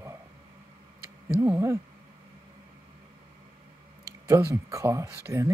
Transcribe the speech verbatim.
You know what? It doesn't cost anything.